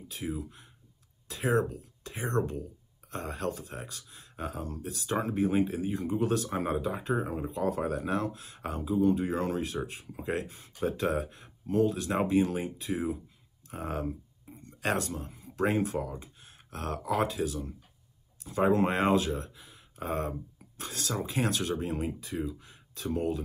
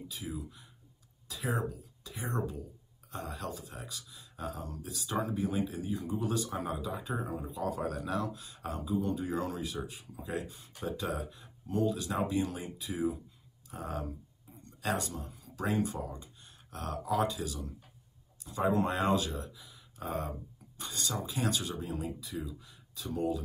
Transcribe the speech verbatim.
to terrible, terrible uh, health effects. Um, it's starting to be linked, and you can Google this. I'm not a doctor. I'm going to qualify that now. Um, Google and do your own research, okay? But uh, mold is now being linked to um, asthma, brain fog, uh, autism, fibromyalgia. Uh, several cancers are being linked to, to mold.